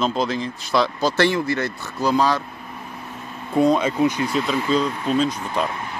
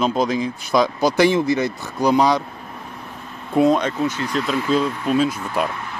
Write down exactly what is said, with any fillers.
não podem estar, têm o direito de reclamar com a consciência tranquila de pelo menos votar.